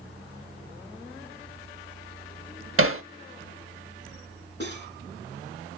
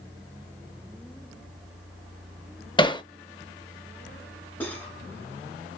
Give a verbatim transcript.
(no speech)